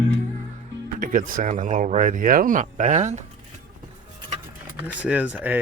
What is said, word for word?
Pretty good sounding little radio, not bad. This is a